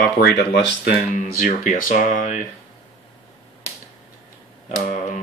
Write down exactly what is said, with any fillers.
operate at less than zero P S I. Um,